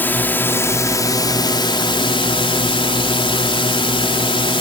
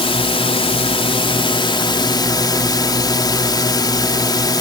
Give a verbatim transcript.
(no speech)